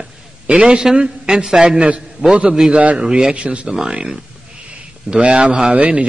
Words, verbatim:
Elation and sadness, both of these are reactions to the mind. Dvaya bhave